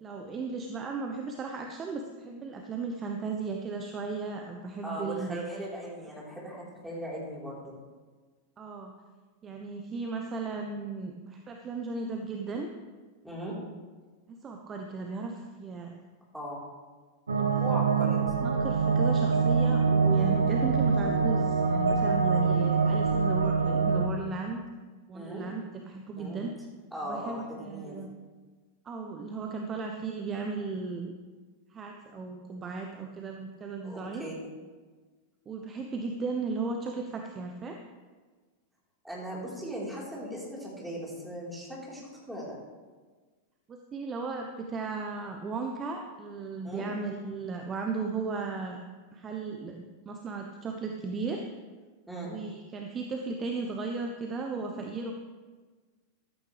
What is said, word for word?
لو English بقى ما باحبش صراحة أكشن، بس باحب الأفلام الفانتازيا كده شوية، باحب اه، ال والخيال العلمي انا بحب حاجات الخيال العلمي برضو. آه، يعني في مثلًا باحب أفلام جوني ديب جدًا، امم. باحسه عبقري كده بيعرف ي اه، هو يبقى عبقري اصلا. متنكر في كذا شخصية، ويعني بجد ممكن ما تعرفوش، يعني مثلًا زي Alice in the Wor in the Wonderland امم. Wonderland ده باحبه امم. جدًا، اه، اه، ده وباحب جميل. آه، اللي هو كان طالع فيه اللي بيعمل hats أو قبعات أو كده بكذا design. اوكي. وباحب جدًا اللي هو chocolate factory عارفاه؟ انا بصي يعني حاسه ان الاسم فاكراه، بس مش فاكره شفته ولا لا. بُصّي، اللي هو بتاع وونكا اللي امم. بيعمل وعنده هو محل مصنع شوكولات كبير، امم. وكان في طفل تاني صغير كده هو فقير